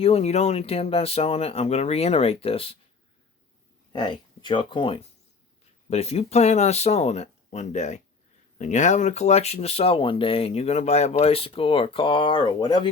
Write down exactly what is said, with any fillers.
you and you don't intend on selling it, I'm going to reiterate this. Hey, it's your coin. But if you plan on selling it one day, and you're having a collection to sell one day, and you're going to buy a bicycle or a car or whatever you